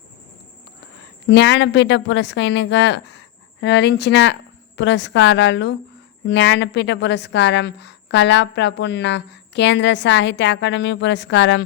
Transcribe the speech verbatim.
జ్ఞానపీఠ పురస్కారంగా వరించిన పురస్కారాలు: జ్ఞానపీఠ పురస్కారం, కళా ప్రపూర్ణ, కేంద్ర సాహిత్య అకాడమీ పురస్కారం,